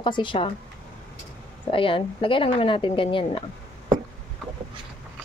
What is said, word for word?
kasi siya. So, ayan. Lagay lang naman natin ganyan lang.